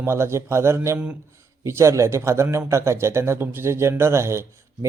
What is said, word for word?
तुम्हाला जे father name विचारलं आहे ते फादर नेम टाकायचं आहे. त्यानंतर तुमचे जे जेंडर आहे